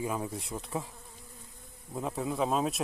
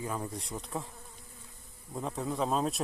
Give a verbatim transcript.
Gramy gry środka, bo na pewno tam mamy